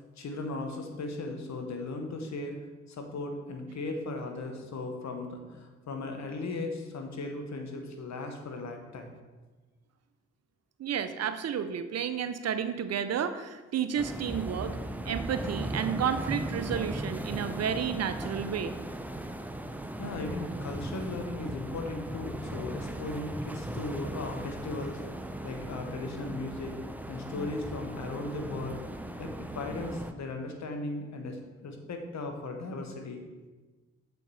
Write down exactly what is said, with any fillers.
Children are also special, so they learn to share, support, and care for others. So from the, from an early age, some childhood friendships last for a lifetime. Yes, absolutely. Playing and studying together teaches teamwork, empathy, and conflict resolution in a very natural way. Yeah, even cultural learning is important too. So exploring kids to uh, festivals like uh, traditional music and stories from around the world like widens their understanding and res- respect uh, for diversity.